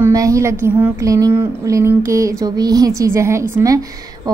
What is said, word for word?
मैं ही लगी हूँ क्लीनिंग व्लीनिंग के जो भी चीज़ें हैं इसमें।